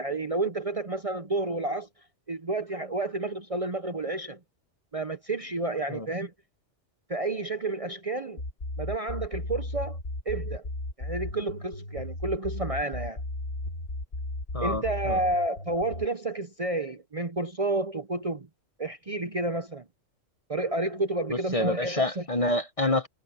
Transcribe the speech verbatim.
يعني لو انت فاتك مثلا الظهر والعصر، دلوقتي وقت المغرب صلي المغرب والعشاء، ما, ما تسيبش وق- يعني اه. فاهم، في اي شكل من الاشكال، ما دام عندك الفرصه ابدا. يعني دي كل القصه، يعني كل القصه معانا يعني. انت اه. اه. طورت نفسك ازاي من كورسات وكتب؟ احكي لي كده مثلا، قريت قريت كتب قبل كده بص يا تطور بيها باشا، نفسك؟ انا انا